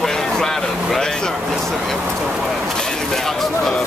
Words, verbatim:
Product, right? Yes, sir. Yes, sir. Everton Wine. And uh,